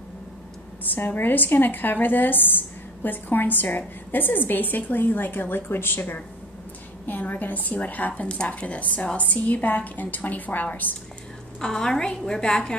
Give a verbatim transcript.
So we're just going to cover this with corn syrup. This is basically like a liquid sugar. And we're going to see what happens after this. So I'll see you back in twenty-four hours. All right, we're back